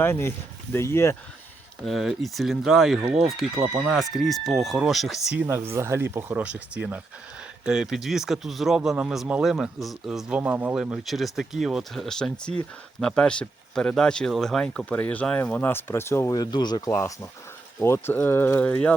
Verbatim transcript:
де є е, і циліндра, і головки, і клапана скрізь по хороших цінах, взагалі по хороших цінах. Е, підвізка тут зроблена ми з малими, з, з двома малими, через такі от шанці на першій передачі легенько переїжджаємо, вона спрацьовує дуже класно. От е, я